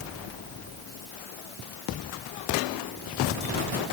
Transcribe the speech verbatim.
(no speech)